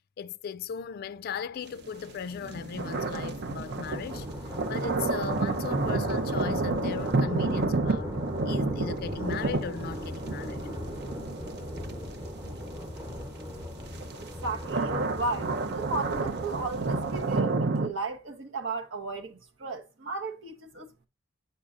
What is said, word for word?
It's its own mentality to put the pressure on everyone's life about marriage, but it's uh, one's own personal choice and their own convenience about is either getting married or not getting married. Exactly, you're right. The conflict will always be there, but life isn't about avoiding stress. Marriage teaches us